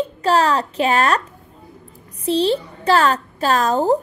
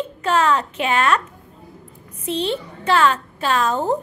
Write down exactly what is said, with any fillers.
ka cat, C ka cow,